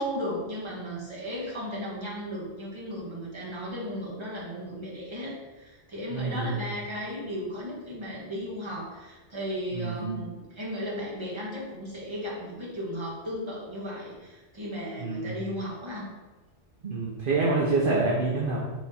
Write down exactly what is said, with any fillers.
thu được, nhưng mà mình sẽ không thể nào nhanh được như cái người mà người ta nói cái ngôn ngữ đó là ngôn ngữ mẹ đẻ hết. Thì em nghĩ đó là Ừm. ba cái điều khó nhất khi mà đi du học. Thì, ờm, Ừm. em nghĩ là bạn bè anh chắc cũng sẽ gặp những cái trường hợp tương tự như vậy khi mà người ta đi Ừm. du học á anh. Ừm, thế em có thể chia sẻ là em đi nước nào?